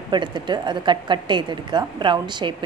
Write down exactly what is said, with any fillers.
എടുത്തിട്ട് അത് cut cut ചെയ്തെടുക്കുക ബ്രൗൺ ഷേപ്പ്